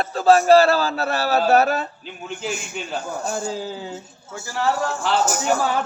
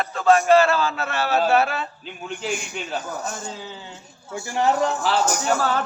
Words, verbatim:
బంగారం అన్నరా వద్దారా నీ ముడికే అయిపోయిందిరా. అరే వచ్చినారా